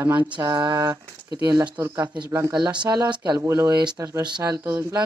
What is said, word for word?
La mancha que tienen las torcaces blanca en las alas, que al vuelo es transversal todo en blanco.